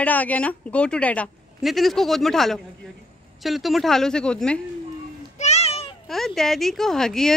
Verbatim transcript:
डाडा आ गया ना, go to डाडा। नितिन इसको गोद में उठा लो, चलो तुम उठा लो उसे गोद में। डैडी को हगी